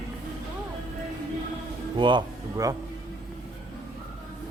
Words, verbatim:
우와, 이거 뭐야?